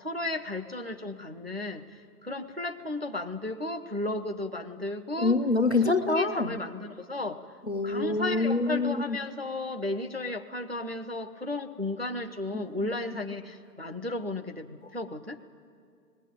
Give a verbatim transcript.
서로의 발전을 좀 갖는 그런 플랫폼도 만들고 블로그도 만들고 음 너무 괜찮다. 소통의 장을 만들어서 강사의 역할도 오. 하면서 매니저의 역할도 하면서 그런 공간을 좀 온라인상에 만들어 보는 게 내 목표거든.